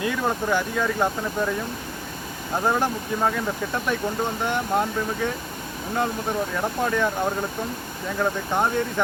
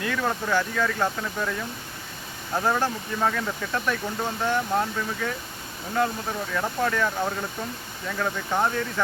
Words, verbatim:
நீர்வளத்துறை அதிகாரிகள் அத்தனை பேரையும், அதை விட முக்கியமாக இந்த திட்டத்தை கொண்டு வந்த மாண்புமிகு முன்னாள் முதல்வர் எடப்பாடியார் அவர்களுக்கும் எங்களது காவேரி